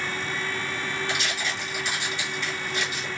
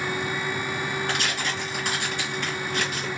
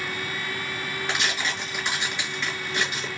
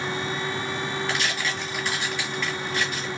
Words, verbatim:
(no speech)